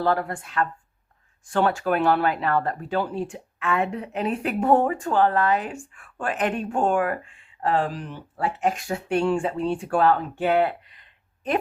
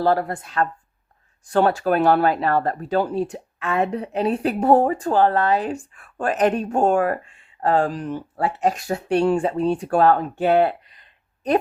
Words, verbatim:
A lot of us have so much going on right now that we don't need to add anything more to our lives, or any more um, like extra things that we need to go out and get.